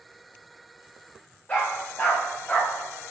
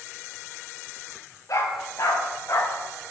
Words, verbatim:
(no speech)